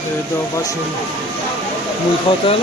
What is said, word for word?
do właśnie mój hotel.